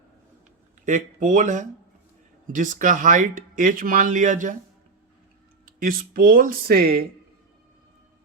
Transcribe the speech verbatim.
एक पोल है जिसका हाइट h मान लिया जाए। इस पोल से